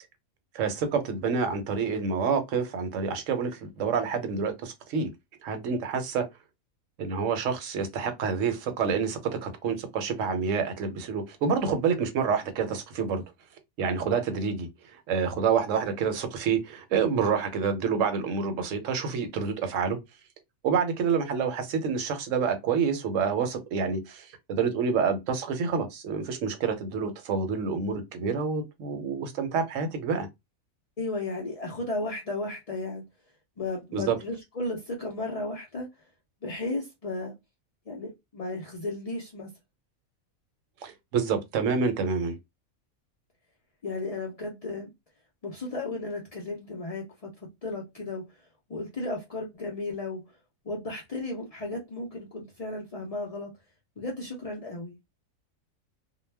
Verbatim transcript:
فالثقة بتتبنى عن طريق المواقف، عن طريق عشان كده باقول لِك تدوّري على حد من دلوقتي تثقي فيه، حد أنتِ حاسة إن هو شخص يستحق هذه الثقة، لإن ثقتِك هتكون ثقة شبه عمياء، هتلبّسي له وبرضه خُدي بالِك مش مرّة واحدة كده تثقي فيه برضه، يعني خُديها تدريجي، آآ خُديها واحدة، واحدة كده تثقي فيه آآ بالراحة كده، ادّي له بعض الأمور البسيطة، شوفي ردود أفعاله، وبعد كده لمّا ح لو حسيتِ إن الشخص ده بقى كويس وبقى واثق يعني تقدري تقولي بقى بتثقي فيه خلاص، ما فيش مشكلة تدّي له تفوّضي له الأمور الكبيرة وت و واستمتعي بحياتِك بقى. أيوه، يعني آخُدها واحدة، واحدة يعني، ما ما بالضبط. ادّيلوش كل الثقة مرّة واحدة، بحيث ما يعني ما يخذلنيش مثلًا. بالضبط، تمامًا، تمامًا. يعني أنا بجد مبسوطة أوي إن أنا اتكلّمت معاك وفضفضت لك كده و وقُلت لي أفكار جميلة و ووضّحت لي م حاجات ممكن كنت فعلًا فاهماها غلط، بجد شكرًا أوي.